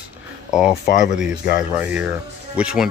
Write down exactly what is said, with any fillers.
all five of these guys right here. Which one